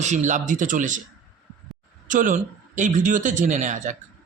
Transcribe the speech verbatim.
অসীম লাভ দিতে চলেছে। চলুন এই ভিডিওতে জেনে নেওয়া যাক।